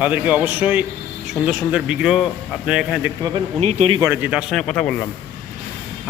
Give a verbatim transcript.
তাদেরকে অবশ্যই সুন্দর সুন্দর বিগ্রহ আপনারা এখানে দেখতে পাবেন। উনিই তৈরি করে, যে যার সঙ্গে কথা বললাম।